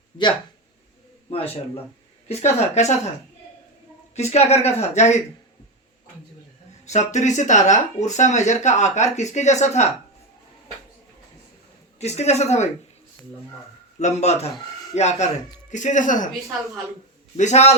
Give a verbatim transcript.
जा माशाल्लाह। किसका था, कैसा था, किसके आकार का था जाहिद? सप्तरी सितारा उर्सा मेजर का आकार किसके जैसा था? किसके जैसा था भाई? लंबा लंबा था। ये आकार है किसके जैसा था? विशाल भालू। विशाल